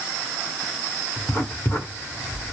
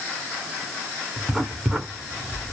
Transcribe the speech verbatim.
(no speech)